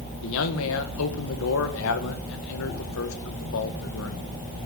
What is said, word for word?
The young man opened the door of adamant and entered the first vaulted room.